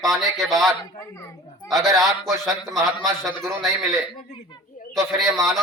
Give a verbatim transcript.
पाने के बाद अगर आपको संत महात्मा सदगुरु नहीं मिले तो फिर ये मानो